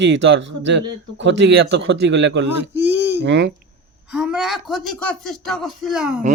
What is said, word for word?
কি তোর যে ক্ষতি এত ক্ষতি গুলা করলি হুম আমরা ক্ষতি করার চেষ্টা করছিলাম।